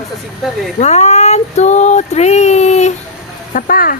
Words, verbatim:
One, two, three. Isa pa.